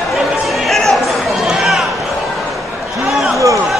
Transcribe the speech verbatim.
Jesus.